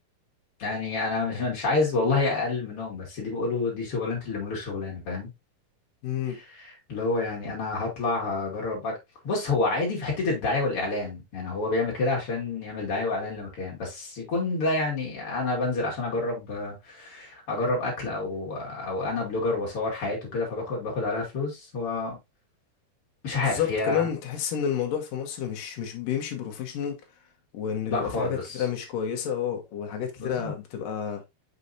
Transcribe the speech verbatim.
يعني انا مش مش عايز والله اقل منهم، بس دي بيقولوا دي شغلانه اللي ملوش شغلانه، فاهم؟ امم. اللي هو يعني انا هطلع اجرب بقى. بص هو عادي في حته الدعايه والاعلان، يعني هو بيعمل كده عشان يعمل دعايه واعلان لمكان، بس يكون ده يعني انا بنزل عشان اجرب، اجرب اكل، او او انا بلوجر واصور حياته كده فباخد باخد عليها فلوس. هو مش عارف بالظبط، هي. كمان تحس ان الموضوع في مصر مش مش بيمشي بروفيشنال، وان لا بيبقى في حاجات كتيرة خالص. مش كويسة، اه وحاجات كتيرة بالظبط. بتبقى